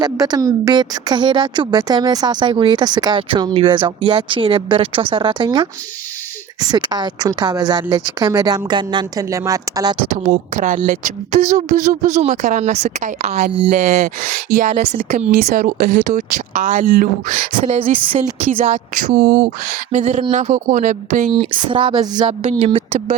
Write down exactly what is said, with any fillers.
ያለበትም ቤት ከሄዳችሁ በተመሳሳይ ሁኔታ ስቃያችሁ ነው የሚበዛው። ያቺ የነበረችው ሰራተኛ ስቃያችሁን ታበዛለች። ከመዳም ጋር እናንተን ለማጣላት ትሞክራለች። ብዙ ብዙ ብዙ መከራና ስቃይ አለ። ያለ ስልክ የሚሰሩ እህቶች አሉ። ስለዚህ ስልክ ይዛችሁ ምድርና ፎቅ ሆነብኝ፣ ስራ በዛብኝ የምትበ